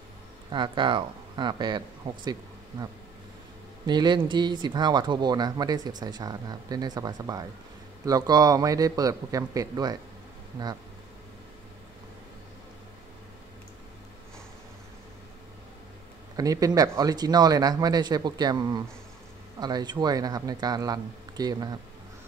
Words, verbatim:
ห้าเก้า ห้าแปด หกสิบนะครับนี่เล่นที่สิบห้าวัตต์โทโบนะไม่ได้เสียบสายชาร์จนะครับเล่นได้สบายๆแล้วก็ไม่ได้เปิดโปรแกรมเป็ดด้วยนะครับอันนี้เป็นแบบออริจินอลเลยนะไม่ได้ใช้โปรแกรมอะไรช่วยนะครับในการรันเกมนะครับ